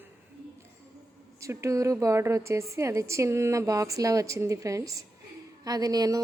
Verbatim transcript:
చుట్టూరు బార్డర్ వచ్చేసి అది చిన్న బాక్స్లా వచ్చింది ఫ్రెండ్స్. అది నేను